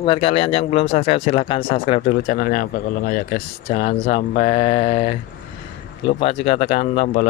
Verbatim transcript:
Buat kalian yang belum subscribe, silahkan subscribe dulu channelnya Bakolonga ya guys. Jangan sampai lupa juga tekan tombol